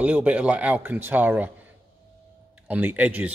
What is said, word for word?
A little bit of like Alcantara on the edges